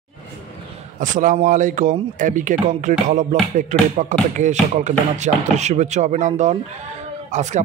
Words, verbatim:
আসসালামু আলাইকুম। এবিকে কংক্রিট হলো ব্লক ফ্যাক্টরির পক্ষ থেকে সকলকে জানাচ্ছি আন্তরিক শুভেচ্ছা অভিনন্দন। আজকে